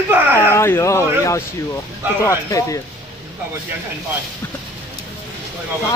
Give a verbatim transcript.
哎呦，要修哦，这多少退的？大把钱看你卖。